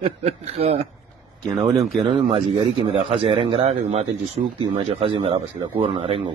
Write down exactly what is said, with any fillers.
کېنولم کېنولم مازدیګري کې مې دا ښځې رنګ راغی ما ته چې څوک دي ما چې ښځې مې راپسې د کور نه رنګ